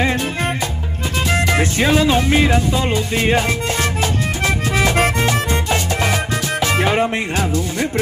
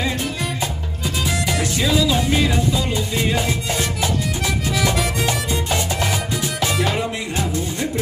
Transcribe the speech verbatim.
El cielo nos miran todos los días. Y ahora mi hija me pregunta.